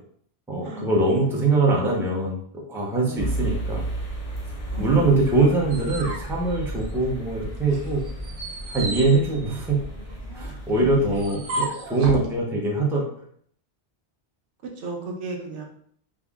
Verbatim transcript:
어 그걸 너무 또 생각을 안 하면 또 과할 수 있으니까. 물론 그렇게 좋은 사람들은 상을 주고 뭐 이렇게 해도 다 이해해 주고 오히려 더 좋은 관계가 되긴 하더라고요. 그쵸. 그게 그냥